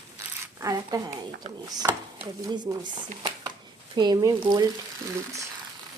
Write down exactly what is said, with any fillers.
আর একটা হ্যাঁ এটা নিয়ে এসছি, এটা ব্লিচ নিয়ে এসছি, ফ্রেমে গোল্ড ব্লিচ।